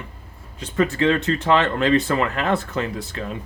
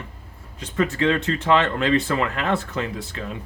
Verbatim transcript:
just put together too tight, or maybe someone has cleaned this gun.